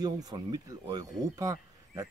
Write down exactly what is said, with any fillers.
Von Mitteleuropa